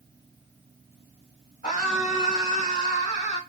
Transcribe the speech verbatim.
Ah!